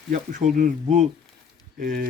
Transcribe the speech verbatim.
yapmış olduğunuz bu e,